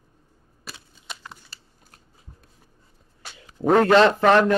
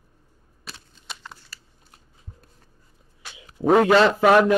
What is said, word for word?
We got five nothing.